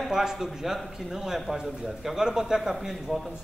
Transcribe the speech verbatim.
parte do objeto, o que não é parte do objeto. Que agora eu botei a capinha de volta no